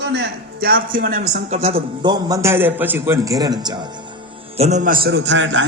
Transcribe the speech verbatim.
ને ત્યારથી મને એમ સંકલ્પ થતો ડોમ બંધાઈ જાય પછી કોઈને ઘેરે નથી જવા દેવા. ધનુર્માસ શરૂ થાય એટલે